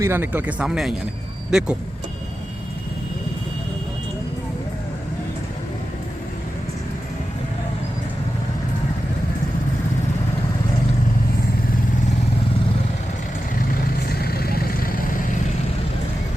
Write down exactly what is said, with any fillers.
ਤਸਵੀਰਾਂ ਨਿਕਲ ਕੇ ਸਾਹਮਣੇ ਆਈਆਂ ਨੇ। ਦੇਖੋ